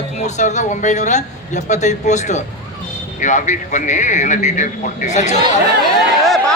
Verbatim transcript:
ಮೂರು ಸಾವಿರದ ಒಂಬೈನೂರ ಎಪ್ಪತ್ತೈದು ಪೋಸ್ಟ್. ನೀವು ಆಫೀಸ್ ಬನ್ನಿ, ಎಲ್ಲ ಡೀಟೇಲ್ಸ್ ಕೊಡ್ತೀವಿ.